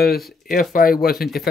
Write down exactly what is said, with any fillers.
Because if I wasn't, if